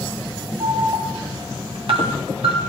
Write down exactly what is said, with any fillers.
(no speech)